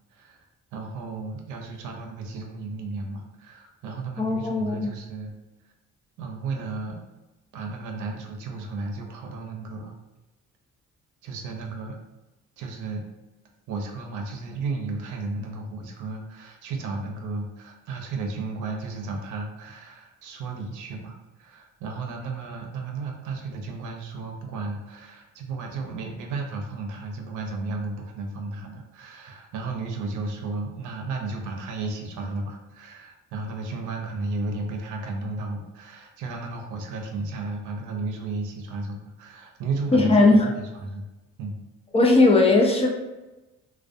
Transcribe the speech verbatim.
然后要去抓到那个集中营里面嘛。然后那个女主呢，就哦，是嗯，为了把那个男主救出来，就跑到那个就是那个就是火车嘛，就是运犹太人的那个火车，去找那个纳粹的军官，就是找他说理去嘛。然后呢，那个那个纳纳粹的军官说，不管就不管就没没办法放他，就不管怎么样都不可能放他的。然后女主就说，那那你就把他也一起抓了吧。然后那个军官可能也有点被他感动到了，就让那个火车停下来，把那个女主也一起抓走了。女主本来自己天呐，也被抓住，嗯。我以为是。